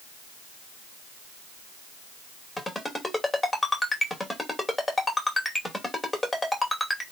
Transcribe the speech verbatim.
(no speech)